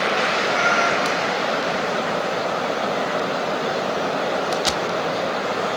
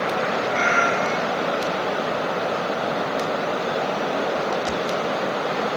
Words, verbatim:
(no speech)